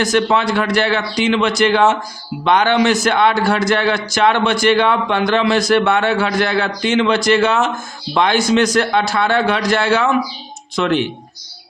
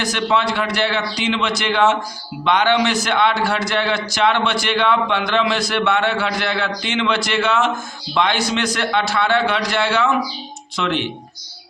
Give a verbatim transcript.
से पाँच घट जाएगा तीन बचेगा, बारह में से आठ घट जाएगा चार बचेगा, पंद्रह में से बारह घट जाएगा तीन बचेगा, बाईस में से अठारह घट जाएगा सॉरी